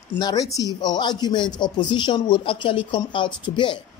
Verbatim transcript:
narrative or argument or position would actually come out to bear.